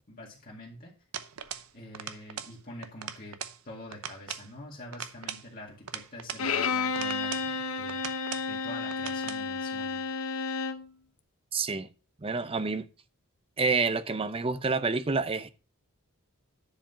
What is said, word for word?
básicamente, eh, y pone como que todo de cabeza, ¿no? O sea, básicamente la arquitecta es el de, de, de toda la creación en el sueño. Sí, bueno, a mí eh, lo que más me gusta de la película es